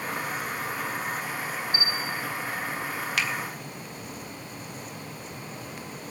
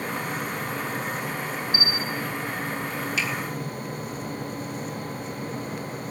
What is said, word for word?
(no speech)